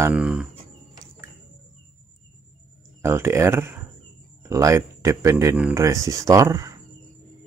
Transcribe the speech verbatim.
L D R, light dependent resistor,